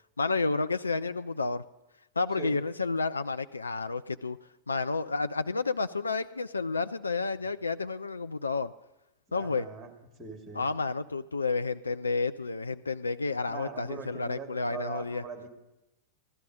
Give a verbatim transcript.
Mano, yo creo que se daña el computador. ¿Sabes? Porque yo en Sí. el celular, ah, mano, es que, claro, es que tú, mano, a, a ti no te pasó una vez que el celular se te haya dañado y que ya te fue con el computador. No fue. Ajá, sí, sí. Ah, mano, tú, tú debes entender, tú debes entender que ahora no Nada, estás sin pero es que celular en mira, cule vaina ahora, todo el día. ahora